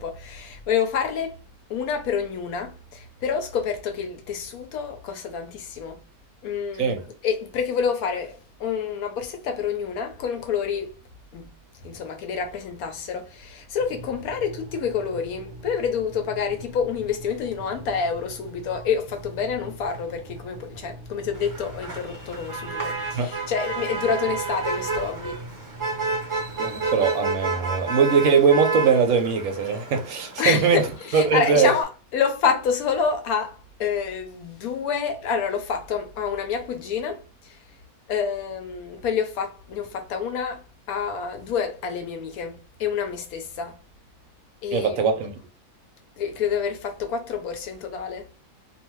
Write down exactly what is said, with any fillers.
Volevo farle una per ognuna, però ho scoperto che il tessuto costa tantissimo. Mm, Sì. e perché volevo fare una borsetta per ognuna con colori, mm, insomma, che le rappresentassero. Solo che comprare tutti quei colori, poi avrei dovuto pagare tipo un investimento di novanta euro subito e ho fatto bene a non farlo perché, come, pu- cioè, come ti ho detto, ho interrotto subito. Cioè, mi- è durato un'estate questo hobby. Però almeno vuol dire che vuoi molto bene la tua amica se, se mi metti cose del Allora, genere. diciamo, l'ho fatto solo a eh, due. Allora, l'ho fatto a una mia cugina, ehm, poi gli ho fat- ne ho fatta una a due alle mie amiche e una a me stessa. Ne ho fatte E quattro in tutto. mm, credo di aver fatto quattro borse in totale.